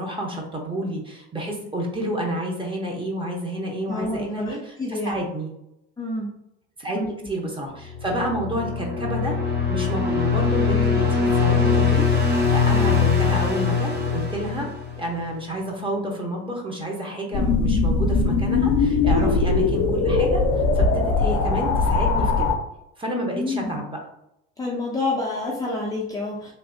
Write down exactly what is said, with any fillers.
بصراحة شطّبه لي بحيث قُلت له أنا عايزة هنا إيه، وعايزة هنا إيه، وعايزة آه، هنا إيه، فرحتِ له يعني. فساعدني. إمم. ساعدني إمم. كتير بصراحة. فبقى موضوع الكركبة ده مش موجود، برضه البنت اللي بتيجي تساعدني في البيت أ أنا واجهتها أول مرّة، قُلت لها: "أنا مش عايزة فوضى في المطبخ، مش عايزة حاجة مش موجودة في مكانها، اعرفي أماكن كل حاجة." فابتدت هي كمان تساعدني في كده، فأنا ما بقيتش إمم. أتعب بقى. فالموضوع بقى أسهل عليكِ آه.